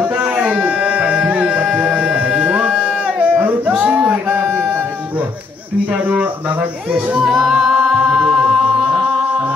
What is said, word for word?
Twitter do, bahkan Facebook.